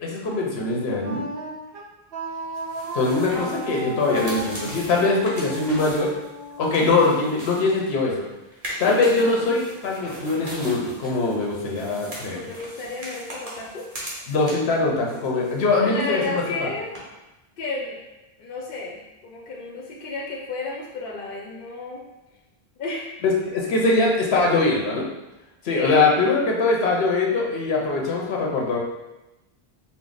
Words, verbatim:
Esas convenciones de ánimo son una cosa que yo todavía no entiendo. Y tal vez porque yo soy muy mayor. Ok, no, no tiene, no tiene sentido eso. Tal vez yo no soy tan metido en ese mundo como me gustaría creer. ¿Te gustaría ver como otaku? No soy tan otaku como yo. A mí me gustaría ser más otaku. Que, no sé, como que el mundo sí quería que fuéramos, pero a la vez no. Es, es que ese día estaba lloviendo, ¿no? Sí, o sea, primero que todo estaba lloviendo y aprovechamos para recordar